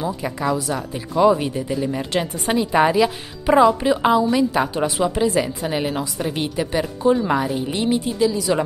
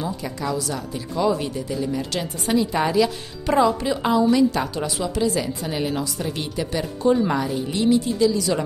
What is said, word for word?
che a causa del Covid e dell'emergenza sanitaria proprio ha aumentato la sua presenza nelle nostre vite per colmare i limiti dell'isolamento